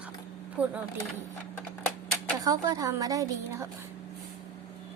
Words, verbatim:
พูดออกดีแต่เขาก็ทำมาได้ดีนะครับ